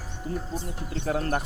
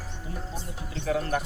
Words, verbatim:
तुम्ही पूर्ण चित्रीकरण दाखवा.